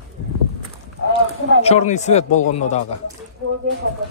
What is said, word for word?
Черный цвет болгондо дагы.